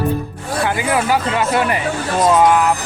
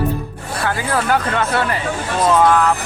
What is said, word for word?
ขาดนิดหน่อยนักขึ้นมาเท่าไหร่ว้าว